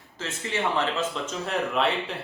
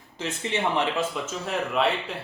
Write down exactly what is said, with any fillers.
तो इसके लिए हमारे पास बच्चों है राइट